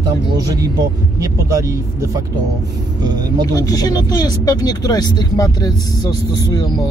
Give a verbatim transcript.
tam włożyli, bo nie podali de facto modułu. No, dzisiaj, no to jest pewnie któraś z tych matryc, co stosują